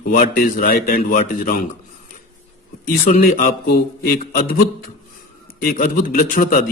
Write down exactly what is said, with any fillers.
What is right and what is wrong. ईश्वर ने आपको एक अद्भुत एक अद्भुत विलक्षणता दी।